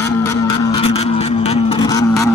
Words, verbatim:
(no speech)